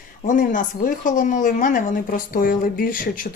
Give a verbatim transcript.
Вони в нас вихолонули, в мене вони простояли більше